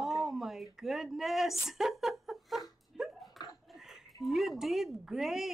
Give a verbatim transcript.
Oh my goodness. You did great.